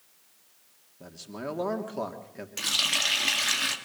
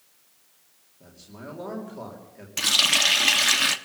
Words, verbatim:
That's my alarm clock.